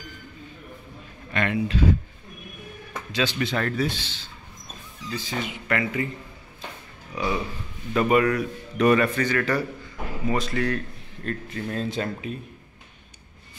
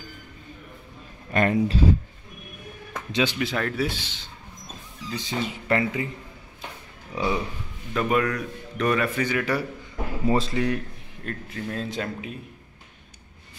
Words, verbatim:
and just beside this, this is pantry, uh, double door refrigerator. Mostly it remains empty